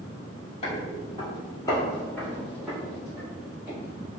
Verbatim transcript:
(no speech)